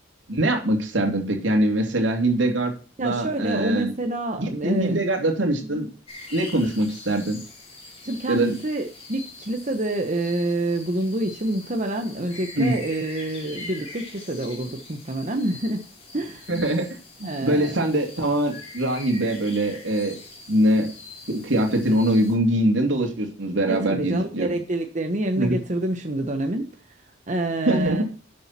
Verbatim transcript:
Ne yapmak isterdin peki? Yani mesela Ya Hildegard'la şöyle o e, mesela gittin e, Hildegard'la tanıştın. Ne konuşmak isterdin? şimdi Ya da kendisi bir kilisede e, bulunduğu için muhtemelen öncelikle e, birlikte kilisede olurduk muhtemelen. böyle E, sen de tamamen rahibe böyle e, ne kıyafetin ona uygun giyindin dolaşıyorsunuz e beraber tabii canım, geziyor. gerekliliklerini yerine getirdim şimdi dönemin.